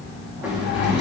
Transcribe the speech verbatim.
(no speech)